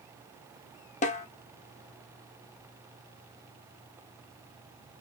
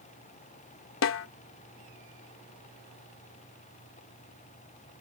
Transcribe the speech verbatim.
(no speech)